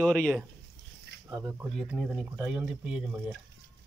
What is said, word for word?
हो रही है। अब देखो जी इतनी इतनी कुटाई होती पी है जी मगर